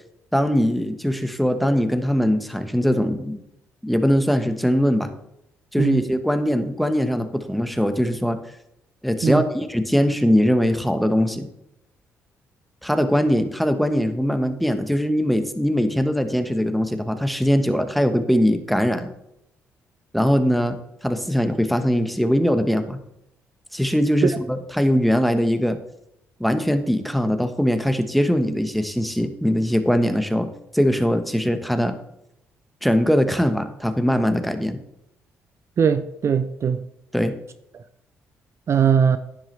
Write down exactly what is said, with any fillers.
当你就是说，当你跟他们产生这种，也不能算是争论吧，就是一嗯些观念观念上的不同的时候，就是说，呃，只要嗯你一直坚持你认为好的东西，他的观点他的观念也会慢慢变的。就是你每次你每天都在坚持这个东西的话，他时间久了，他也会被你感染，然后呢，他的思想也会发生一些微妙的变化。其实就是说，他由原来的一个完全抵抗的，到后面开始接受你的一些信息、你的一些观点的时候，这个时候其实他的整个的看法，他会慢慢的改变。对对对，对，嗯。